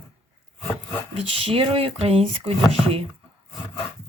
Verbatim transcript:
від щирої української душі.